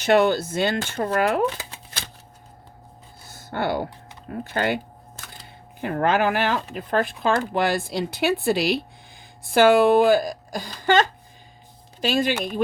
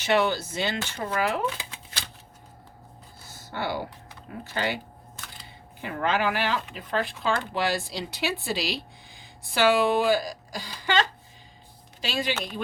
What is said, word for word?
Cho Zin Tarot. Oh, okay. And right on out, the first card was Intensity. So, things are...